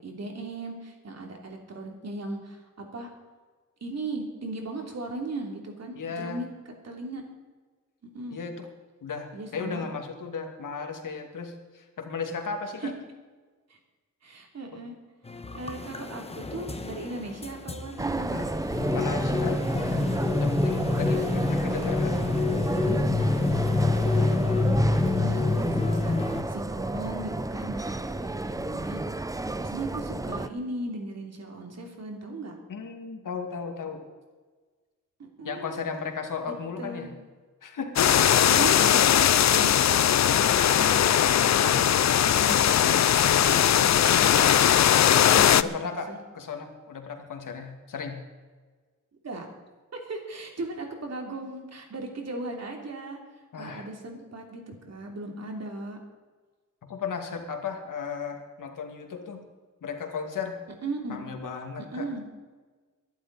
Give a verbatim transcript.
I D M, yang ada elektroniknya yang apa, ini tinggi banget suaranya gitu kan, jernih Ya, ke telinga. Mm-mm. ya itu udah Iya kayak udah nggak sama. masuk tuh udah males kayak terus rekomendasi kakak apa sih kak? Heeh. Eh, kalau aku tuh dari Indonesia apa luar? Mana aja sih kak? Yang penting dari Indonesia aja. Dari sitcom gitu kan. Nah, biasanya aku suka ini dengerin Sheila on Seven, tahu nggak? Hmm, tahu tahu tahu. Yang Mm-mm. konser yang mereka sold out mulu Itu, kan ya? iya, yang Udah pernah kak sih. ke sono? Udah pernah ke konsernya? Sering? Enggak, cuman aku pengagum dari kejauhan aja. Nggak ada Ah, sempat gitu kak, belum ada. aku pernah share apa eh, nonton di YouTube tuh mereka konser Mm-mm, rame banget kak. mm-mm.